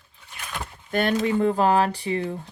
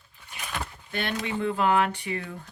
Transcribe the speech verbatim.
Then we move on to